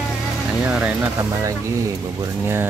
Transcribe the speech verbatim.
Ayo Rena tambah lagi buburnya.